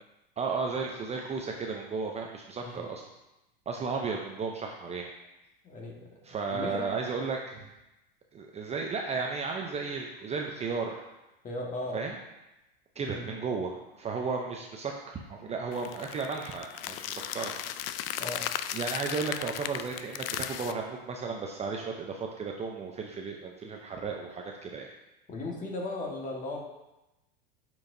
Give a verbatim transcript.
اه اه زي الخ... زي الكوسه كده من جوه، فاهم؟ مش مسكر اصلا، اصلا ابيض من جوه مش احمر يعني. يعني عامة. فعايز اقول لك، زي لا يعني عامل زي ال... زي الخيار، هي اه. فاهم؟ كده من ال... جوه، فهو مش مسكر، هو- لا هو اكله مالحه مش مسكره. اه. يعني عايز اقول لك تعتبر زي كانك بتاكل بابا غنوج مثلا، بس عليه شويه اضافات كده، توم وفلفل فلفل حراق وحاجات كده يعني. ودي مفيدة بقى ولا اللي هو؟